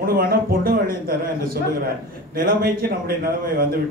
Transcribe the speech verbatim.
மூணு வேணா பொண்ணு வழியும் தரேன் என்று சொல்லுகிறார். நிலைமைக்கு நம்முடைய நிலைமை வந்துவிட்டு